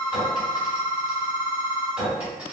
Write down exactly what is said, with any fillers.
(no speech)